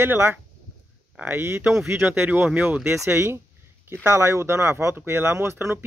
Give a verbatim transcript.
ele lá. Aí tem um vídeo anterior meu desse aí, que tá lá eu dando a volta com ele lá, mostrando o